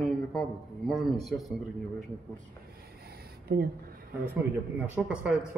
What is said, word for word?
Может, министерство другие, я же не в курсе. Понятно. Смотрите, что касается